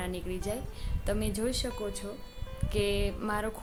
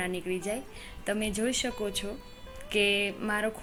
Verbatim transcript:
નીકળી જાય। તમે જોઈ શકો છો કે મારો